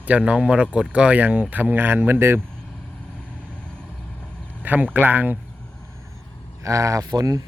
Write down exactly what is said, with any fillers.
เจ้าน้องมรกตก็ยังทำงานเหมือนเดิมทำกลางฝน